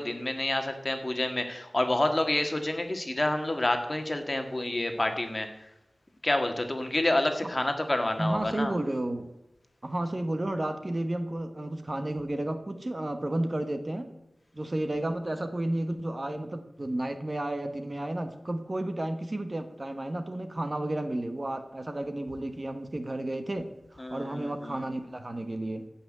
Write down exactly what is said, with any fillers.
दिन में नहीं आ सकते हैं पूजा में। और बहुत लोग ये सोचेंगे कि सीधा हम लोग रात को ही चलते हैं पू- ये पार्टी में, क्या बोलते हो? तो उनके लिए अलग से खाना तो करवाना हाँ होगा सही ना। बोल रहे हो। हाँ सही बोल रहे हो, रात के लिए भी हम को- अ, कुछ खाने वगैरह का कुछ अ, प्रबंध कर देते हैं जो सही रहेगा। मतलब ऐसा कोई नहीं है कि जो आए, मतलब जो नाइट में आए या दिन में आए ना, कब कोई भी टाइम किसी भी टाइम आए ना तो उन्हें खाना वगैरह मिले। वो आ, ऐसा करके नहीं बोले कि हम उसके घर गए थे हम्म और हमें हम्म वहाँ खाना हम्म। नहीं मिला खाने के लिए।